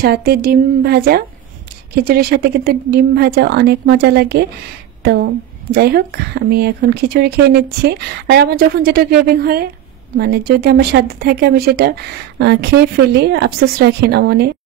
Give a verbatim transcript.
সাথে ডিম ভাজা, খিচুড়ির সাথে কিন্তু ডিম ভাজা অনেক মজা লাগে। তো যাই হোক, আমি এখন খিচুড়ি খেয়ে নিচ্ছি। আর আমার যখন যেটা ক্রেভিং হয়, মানে যদি আমার সাধ্য থাকে আমি সেটা খেয়ে ফেলি, আফসোস রাখি না মনে।